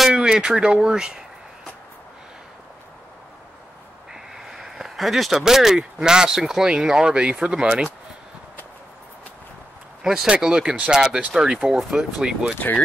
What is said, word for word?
Two entry doors. Just a very nice and clean R V for the money. Let's take a look inside this thirty-four foot Fleetwood Terrier.